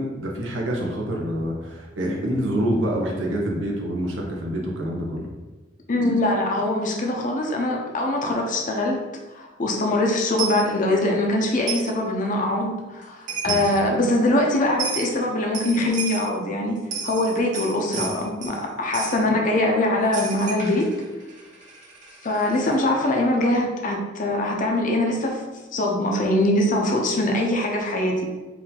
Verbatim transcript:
ده في حاجة عشان خاطر آآ الظروف بقى واحتياجات البيت والمشاركة في البيت والكلام ده كله؟ إمم، لا، لأ، هو مش كده خالص، أنا أول ما اتخرّجت اشتغلت، واستمريت في الشغل بعد الجواز، لإن ما كانش في أي سبب إن أنا أقعد. آآ، بس دلوقتي بقى عرفت إيه السبب اللي ممكن يخلّيني أقعد يعني، هو البيت والأسرة، ما حاسة إن أنا جاية أوي على على البيت، فلسه مش عارفة الأيام الجاية هت هت هتعمل إيه، أنا لسه في صدمة فاهمني، لسه ما فُقتش من أي حاجة في حياتي.